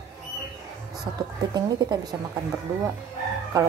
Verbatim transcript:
Satu kepiting ini kita bisa makan berdua. Kalau